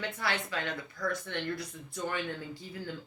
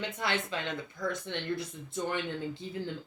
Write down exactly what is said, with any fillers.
hypnotized by another person and you're just adoring them and giving them